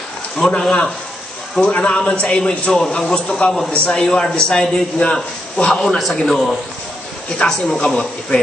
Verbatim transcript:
Muna nga, kung anaaman sa imo igsoon, kung gusto ka mo, you are decided nga, kuhaon na sa Ginoo, itaas imong kamot, i-pray.